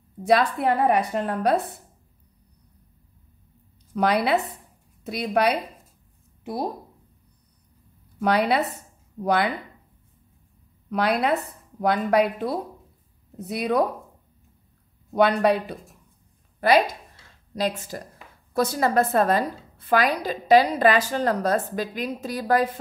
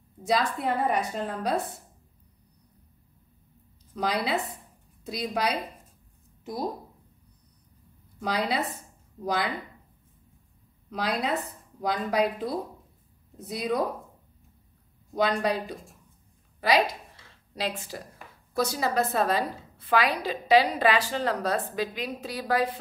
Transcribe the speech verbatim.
ஜாஸ்தியான rational numbers minus three by two minus one minus one by two zero one by two, right? Next question number seven, find ten rational numbers between three by five